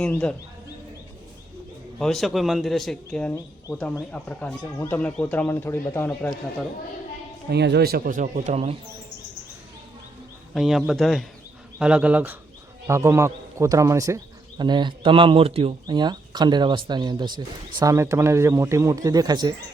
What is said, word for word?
અંદર ભવિષ્ય કોઈ મંદિર હશે કે એની કોતરમણી આ પ્રકારની છે. હું તમને કોતરમણી થોડી બતાવવાનો પ્રયત્ન કરું. અહીંયા જોઈ શકો છો કોતરમણી. અહીંયા બધા અલગ અલગ ભાગોમાં કોતરમણી છે અને તમામ મૂર્તિઓ અહીંયા ખંડેર અવસ્થાની અંદર છે. સામે તમને જે મોટી મૂર્તિ દેખાય છે